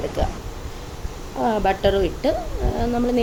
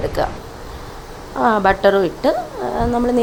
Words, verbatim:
എടുക്കുക. ബട്ടറും ഇട്ട് നമ്മൾ